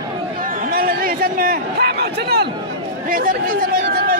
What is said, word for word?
Hamna là cái chân mày. Ham vào chân ăn. Cái chân cái chân cái chân